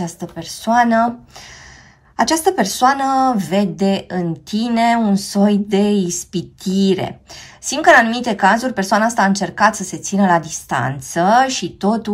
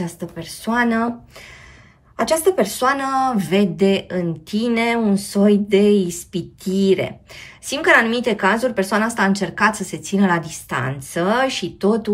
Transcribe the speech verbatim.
această persoană. Această persoană vede în tine un soi de ispitire. Simt că în anumite cazuri persoana asta a încercat să se țină la distanță și totuși